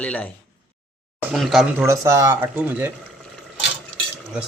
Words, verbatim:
आलेला आहे. आपण काढून थोडासा आटू म्हणजे